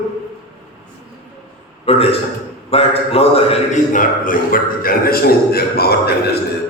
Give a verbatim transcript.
rotation. But now the L E D is not going, but the generation is there, power generation is there.